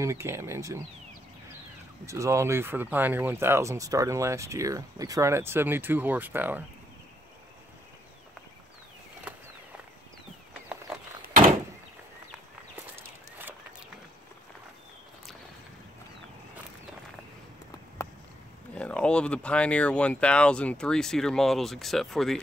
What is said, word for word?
Unicam engine, which is all new for the Pioneer one thousand starting last year. Makes right at seventy-two horsepower. And all of the Pioneer one thousand three-seater models except for the